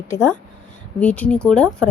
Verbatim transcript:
వీటిని కూడా ఫ్రై